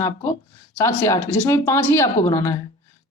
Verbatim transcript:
आपको सात से आठ, जिसमें पाँच ही आपको बनाना है।